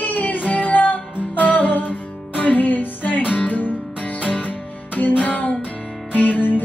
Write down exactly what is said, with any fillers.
Easy love when he's saying blues, you know, feeling good.